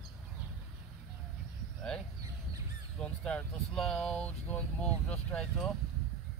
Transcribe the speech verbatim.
Right? Don't start too slow, don't move, just try to